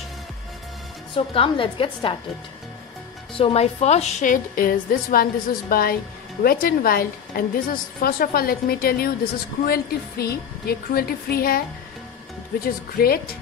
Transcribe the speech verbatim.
So come, let's get started. So my first shade is this one. This is by Wet n Wild, and this is, first of all let me tell you, this is cruelty free. ये cruelty free है, which is great.